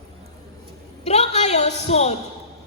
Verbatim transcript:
Draw your sword.